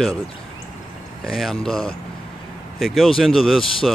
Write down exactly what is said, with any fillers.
of it, and uh, it goes into this uh,